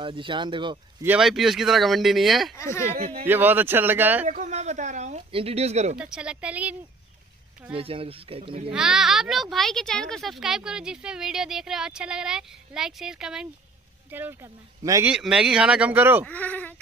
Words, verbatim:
जिशान देखो, ये भाई पीयूष की तरह घमंडी नहीं है। ये बहुत अच्छा लड़का है। देखो मैं बता रहा हूँ, इंट्रोड्यूस करो। अच्छा लगता है लेकिन मेरे चैनल को सब्सक्राइब करने के लिए। हाँ, आप लोग भाई के चैनल को सब्सक्राइब करो, जिसपे वीडियो देख रहे हो अच्छा लग रहा है, लाइक शेयर कमेंट जरूर करना। मैगी मैगी खाना कम करो।